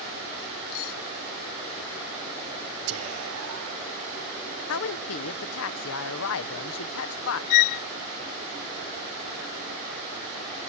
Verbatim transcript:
How would it be if the taxi on arriving should catch fire?